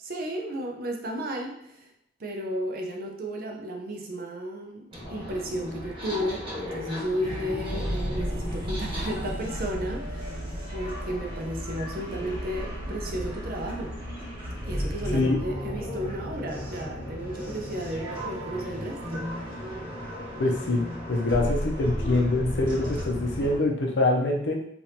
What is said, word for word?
Sí, no, no está mal, pero ella no tuvo la, la misma impresión que yo tuve. Entonces yo dije, eh, necesito contactar a esta persona porque me pareció absolutamente precioso tu trabajo. Y eso que solamente Sí, he visto una obra, ya tengo mucha curiosidad de poder conocer el resto. pues sí, pues gracias y te entiendo en serio lo que estás diciendo y pues realmente